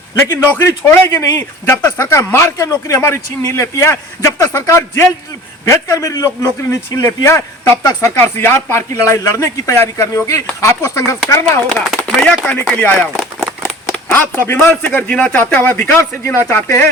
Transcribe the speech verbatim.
लेकिन नौकरी छोड़ेगी नहीं जब तक सरकार मार के नौकरी हमारी छीन नहीं लेती है, जब तक सरकार जेल भेजकर मेरी नौकरी नहीं छीन लेती है, तब तक सरकार से यार पार की लड़ाई लड़ने की तैयारी करनी होगी। आपको संघर्ष करना होगा। मैं यह कहने के लिए आया हूं, आप स्वाभिमान से अगर जीना चाहते हैं, अधिकार से जीना चाहते हैं,